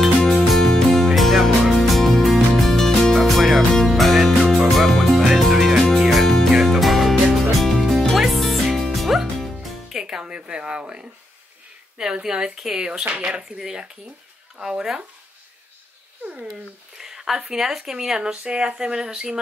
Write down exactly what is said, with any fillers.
Prendamos para afuera, para adentro, para abajo, para adentro y, y, y al estómago. Pues, uh, qué cambio he pegado, eh. De la última vez que os había recibido ya aquí. Ahora, hmm. al final es que mira, no sé hacérmelos así más.